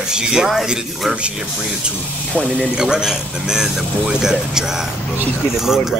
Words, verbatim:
If she get, get it, wherever she can bring it to. Pointing in the direction. The man, the boy got to drive, bro. She's getting annoyed right